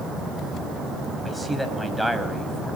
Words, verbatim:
I see that in my diary for